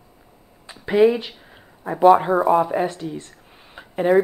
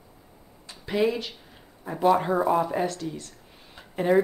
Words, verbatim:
Paige, I bought her off Estes, and every